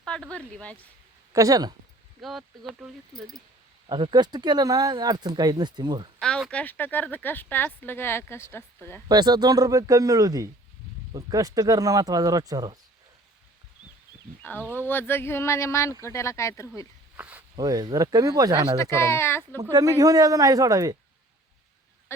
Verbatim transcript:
पाठ भरली माझी. कशानं? गवत गटूळ घेतलं ती. अगं कष्ट केलं ना अडचण काहीच नसते मोर. अहो कष्ट करत कष्ट असलं का कष्ट असतं का. पैसा दोन रुपये कमी मिळू दे पण कष्ट करणं महत्वाचं रोजच्या रोज. अहो वज घेऊन माझ्या मानकट्याला काय तर होईल. होय जरा कमी पोषण आणायचं थोडं कमी घेऊन यायचं नाही सोडावे.